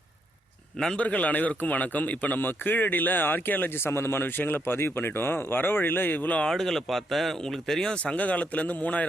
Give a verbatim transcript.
நண்பர்கள் அனைவருக்கும் வணக்கம். இப்போ நம்ம கீழடியில் ஆர்கியாலஜி சம்மந்தமான விஷயங்களை பதிவு பண்ணிட்டோம். வர வழியில் இவ்வளோ ஆடுகளை பார்த்தேன். உங்களுக்கு தெரியும், சங்க காலத்துலேருந்து மூணாயிரம்